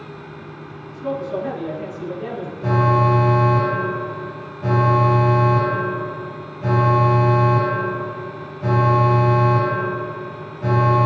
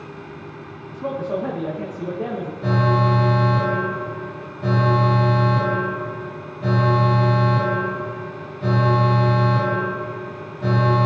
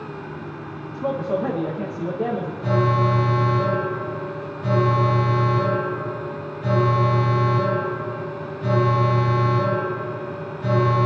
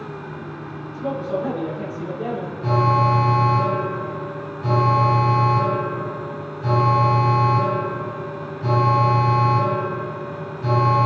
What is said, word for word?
Smoke is so heavy I can't see what damage it does.